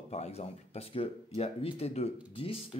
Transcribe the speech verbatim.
par exemple, parce qu'il y a huit et deux, dix,